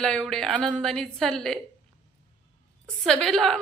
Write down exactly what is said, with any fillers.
एवढे आनंदाने चालले सभेला